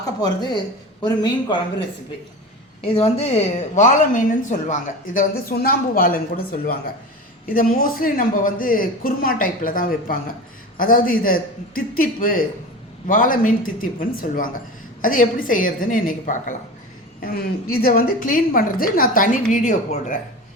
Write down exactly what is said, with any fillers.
பார்க்க போகிறது ஒரு மீன் குழம்பு ரெசிபி. இது வந்து வாழை மீனுன்னு சொல்லுவாங்க. இதை வந்து சுண்ணாம்பு வாழைன்னு கூட சொல்லுவாங்க. இதை மோஸ்ட்லி நம்ம வந்து குருமா டைப்பில் தான் வைப்பாங்க. அதாவது இதை தித்திப்பு, வாழை மீன் தித்திப்புன்னு சொல்லுவாங்க. அது எப்படி செய்கிறதுன்னு இன்றைக்கி பார்க்கலாம். இதை வந்து க்ளீன் பண்ணுறது நான் தனி வீடியோ போடுறேன்.